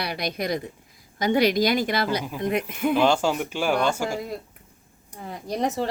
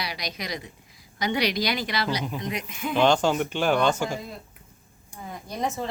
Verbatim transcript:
tiger இது வந்து ரெடியாக நிற்கிறாப்புல வந்து வாசம் வந்துட்டுல வாசம் என்ன சொல்ற